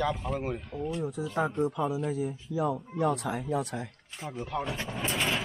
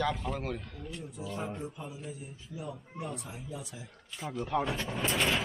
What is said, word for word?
家泡的我的。哦哟，这是大哥泡的那些药药材药材。大哥泡的。